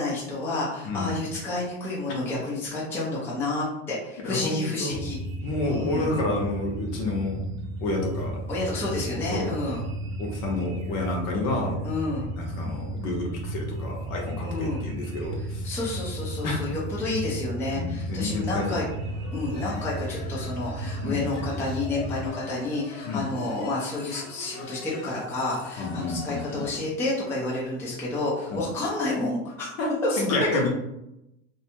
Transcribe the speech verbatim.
ない人は、ああいう使いにくいものを逆に使っちゃうのかなって、いや、不思議不思ほんと、議。もう俺だから、あの、うちの親とか、親とかそうですよね。うそう、ん。奥さんの親なんかには、うん。なんすか、あの、Google Pixel とか iPhone 買っとけってうん。言うんですけど、そうそうそうそうそう、よっぽどいいですよね。うん、全私も何回然使えない。うん、何回かちょっとその上のうん。方に、年配の方に、あうん。の、まあ、そういうす仕事してるからか、うんうあの、使いん。方教えてとか言われるんですけど、うん。分かんないもん。それが逆に。